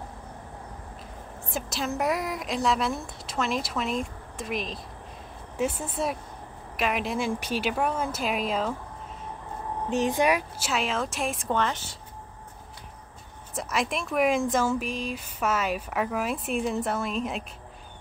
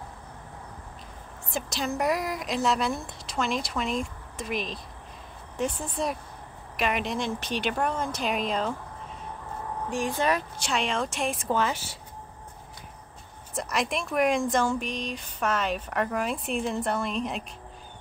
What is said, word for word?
September eleventh, twenty twenty-three. This is a garden in Peterborough, Ontario. These are chayote squash. So I think we're in zone B five. Our growing season's only like